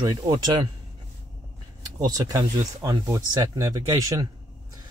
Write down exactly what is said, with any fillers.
Android Auto. Also comes with onboard sat navigation.